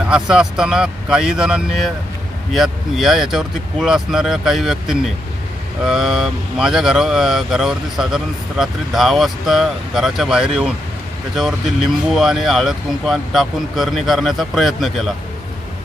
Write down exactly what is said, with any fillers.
असं असताना काही जणांनी या या याच्यावरती कूळ असणाऱ्या काही व्यक्तींनी माझ्या घरा घरावरती साधारण रात्री दहा वाजता घराच्या बाहेर येऊन त्याच्यावरती लिंबू आणि हळद कुंकू टाकून करणी करण्याचा प्रयत्न केला।